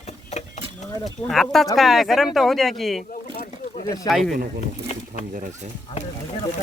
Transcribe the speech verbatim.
आताच काय गरम तर होऊ द्या की.